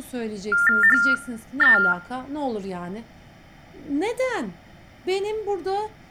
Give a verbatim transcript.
söyleyeceksiniz. Diyeceksiniz ki ne alaka? Ne olur yani? Neden? Benim burada